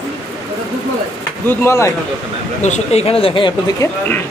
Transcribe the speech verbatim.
দুধ মালাই দর্শক এইখানে দেখাই আপনাদেরকে।